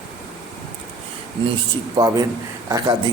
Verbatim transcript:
নিশ্চিত পাবেন একাধিক